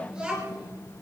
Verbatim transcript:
Yes.